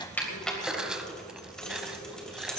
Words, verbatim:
(no speech)